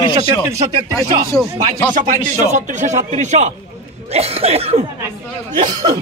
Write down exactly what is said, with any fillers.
তিনশো তেত্রিশশো তেত্রিশশো পঁয়ত্রিশশো পঁয়ত্রিশশো ছত্রিশশো সাতত্রিশশো